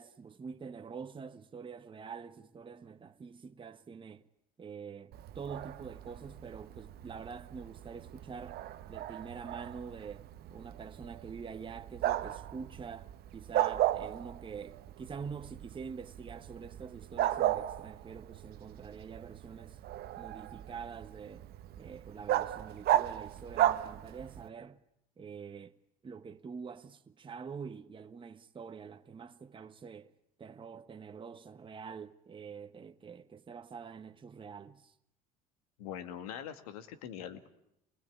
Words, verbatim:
pues, muy tenebrosas, historias reales, historias metafísicas, tiene eh, todo tipo de cosas, pero pues la verdad me gustaría escuchar de primera mano de una persona que vive allá, qué es lo que escucha, quizá eh, uno que quizá uno si quisiera investigar sobre estas historias en el extranjero, pues encontraría ya versiones modificadas de eh, pues, la verosimilitud de la historia. Me encantaría saber eh, lo que tú has escuchado y, y alguna historia, la que más te cause terror, tenebrosa, real, eh, de- que, que esté basada en hechos reales. Bueno, una de las cosas que tenía